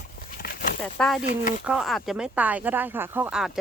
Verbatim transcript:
แต่ใต้ดินเขาอาจจะไม่ตายก็ได้ค่ะเขาอาจจะ